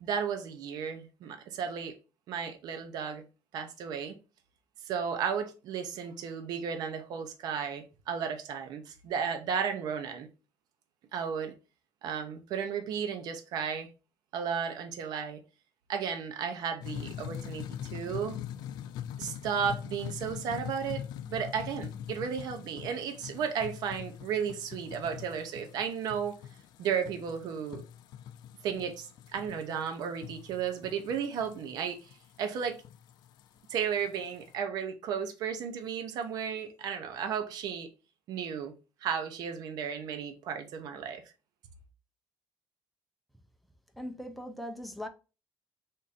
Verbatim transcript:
that was a year. My, sadly, my little dog passed away. So I would listen to Bigger Than the Whole Sky a lot of times. That, that and Ronan. I would um, put on repeat and just cry a lot until I, again, I had the opportunity to stop being so sad about it. But again, it really helped me. And it's what I find really sweet about Taylor Swift. I know there are people who think it's, I don't know, dumb or ridiculous, but it really helped me. I, I feel like Taylor being a really close person to me in some way, I don't know. I hope she knew how she has been there in many parts of my life. And people that dislike